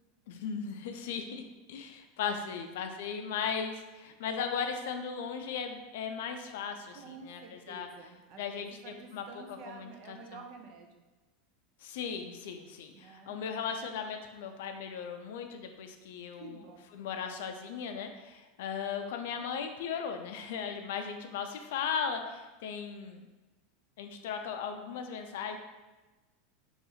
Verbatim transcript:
Sim, passei, passei, mas mas agora estando longe é é mais fácil, assim, Com né, apesar certeza. da Acho que gente essa ter uma pouca distância é a me é o melhor comunicação. remédio. Sim, sim, sim. O Né. meu relacionamento com meu pai melhorou muito depois que Que eu bom. fui morar sozinha, né. Hã, com a minha mãe piorou, né, mas a gente mal se fala, tem a gente troca algumas mensagens